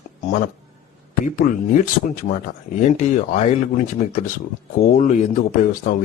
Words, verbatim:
మన people needs గురించి మాట ఏంటి, ఆయిల్ గురించి మీకు తెలుసు, కోల్ ఎందుకు ఉపయోగిస్తాం,